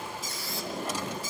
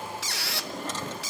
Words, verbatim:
(no speech)